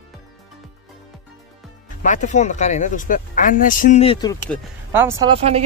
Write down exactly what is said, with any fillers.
Matefonni qarang-da do'stlar, ana shunday turibdi. Mana bu salafaniga